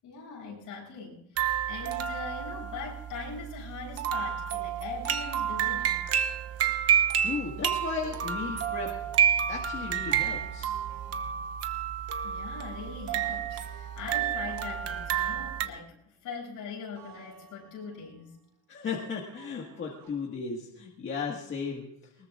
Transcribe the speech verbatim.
Yeah, exactly. And uh, you know, but time is the hardest part. Like everyone is busy now. True, that's why meal prep actually really helps. Yeah, really helps. I've tried that once, you know, like felt very organized for two days. For two days. Yeah, same.